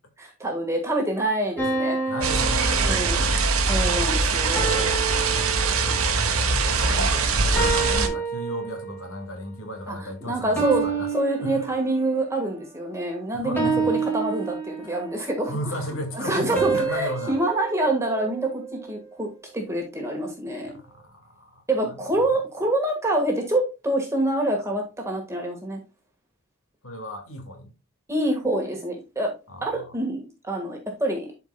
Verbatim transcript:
多分ね、食べてないですね。うん。そうなんですよ。休養日後とかなんか連休前とかなんか言ってましたね。なんかそうそういうねタイミングあるんですよね。なんでみんなそこに固まるんだっていう時あるんですけど。分散してくれって。暇な日あるんだからみんなこっちにこう来てくれっていうのありますね。やっぱコロコロナ禍を経てちょっと人の流れが変わったかなっていうのありますね。これはいい方に。いい方ですね。ある、うん、あのやっぱり